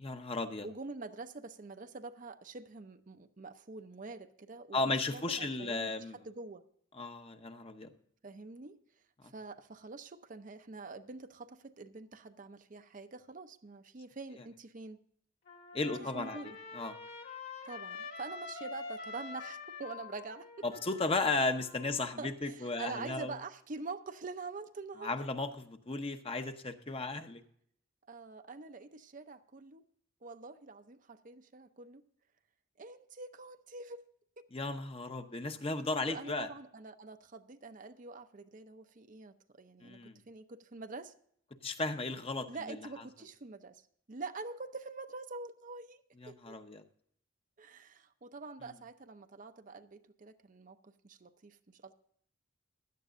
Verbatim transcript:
يا نهار أبيض! وجُم المدرسة، بس المدرسة بابها شِبه م م مقفول موارب كده، آه، ما وهُم يشوفوش دخلوا ال فلقوا ما فيش حد جوّه. آه، يا نهار أبيض! فاهمني؟ ف آه. فخلاص شكرًا، هي إحنا البنت اتخطفت، البنت حد عمل فيها حاجة، خلاص ما في فين صحيح. أنتِ فين؟ أنتِ قلقوا مش طبعًا موجودة. عليكِ، آه. طبعًا، فأنا ماشية بقى باترنّح وأنا مراجعة. مبسوطة بقى مستنية صاحبتِك أنا عايزة وأهلها و بقى أحكي الموقف اللي أنا عملته النهارده. عاملة موقف بطولي، فعايزة تشاركيه مع أهلِك. آه، أنا لقيت الشارع كُلّه، والله العظيم حرفيًا الشارع كُلّه، أنتِ كنتِ ف يا نهار أبي الناس كلّها بتدوّر عليكِ فأنا بقى. طبعًا أنا أنا اتخضيت، أنا قلبي وقع في رجليّا، اللي هو في إيه أنا اتخ يعني أنا كنت إمم. فين إيه، كنت في المدرسة؟ ما كنتيش فاهمة إيه الغلط لأ، اللي اللي أنتِ ما حصل. كنتيش في المدرسة، لأ، أنا كنت في المدرسة والله. يا نهار أبيض! وطبعًا بقى إمم. ساعتها لمّا طلعت بقى البيت وكده، كان الموقف مش لطيف، مش ألطف